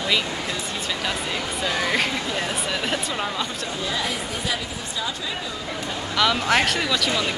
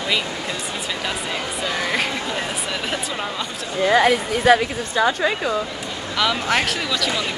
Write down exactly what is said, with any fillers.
week because he's fantastic. So yeah, so that's what I'm after. Yeah, and is, is that because of Star Trek or? Um, I actually watch him on the